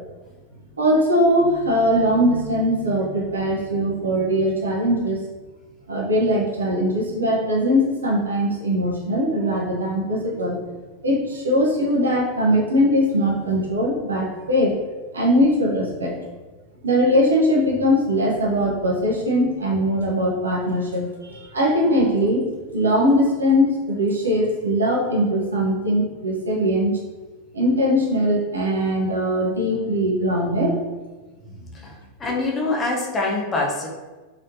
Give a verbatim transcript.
Also, uh, long distance uh, prepares you for real challenges, uh, real life challenges, where presence is sometimes emotional rather than physical. It shows you that commitment is not control but faith and mutual respect. The relationship becomes less about possession and more about partnership. Ultimately, long distance reshapes love into something resilient, intentional, and uh, deeply grounded. And you know, as time passes,